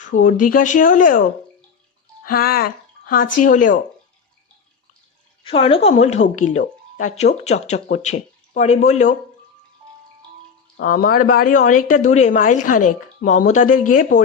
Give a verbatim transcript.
সর্দি কাশি হলেও? হ্যাঁ, হাঁচি হলেও। স্বর্ণকমল ঢোক গিলল, তার চোখ চকচক করছে। পরে বলল, আমার বাড়ি অনেকটা দূরে, মাইল খানেক। মমতাদের গিয়ে